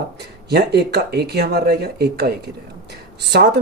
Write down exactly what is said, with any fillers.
यहाँ एक का एक ही हमारा रहेगा, एक का एक ही रहेगा। साथ